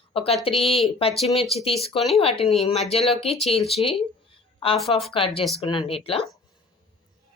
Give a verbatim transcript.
ఒక త్రీ పచ్చిమిర్చి తీసుకొని వాటిని మధ్యలోకి చీల్చి హాఫ్ హాఫ్ కట్ చేసుకున్నాండి ఇట్లా.